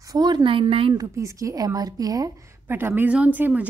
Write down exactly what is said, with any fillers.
four nine nine rupees की M R P है, but Amazon से मुझे